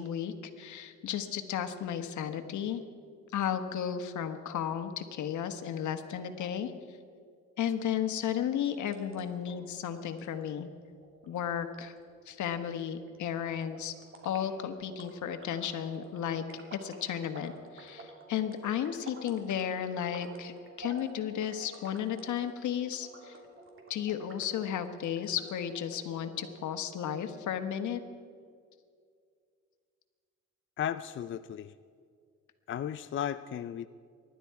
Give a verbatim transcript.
week just to test my sanity. I'll go from calm to chaos in less than a day. And then suddenly everyone needs something from me: work, family, errands, all competing for attention like it's a tournament. And I'm sitting there like, can we do this one at a time, please? Do you also have days where you just want to pause life for a minute? Absolutely. I wish life came with